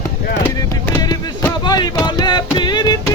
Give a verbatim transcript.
পীরিতি পীরিতি সবাই বলে পীরিতি